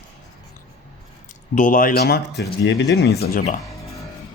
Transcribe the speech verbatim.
Dolaylamaktır diyebilir miyiz acaba?